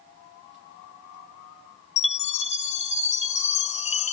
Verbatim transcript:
(no speech)